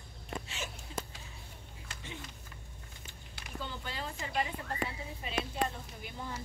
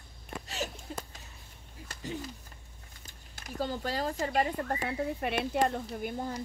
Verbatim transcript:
Y como pueden observar, este es bastante diferente a los que vimos antes.